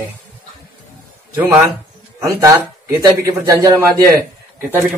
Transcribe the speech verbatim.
Cuman, ntar kita bikin perjanjian sama dia. Kita bikin